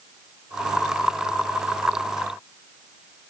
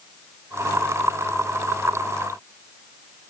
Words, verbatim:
(no speech)